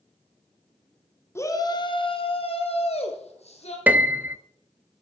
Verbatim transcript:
(no speech)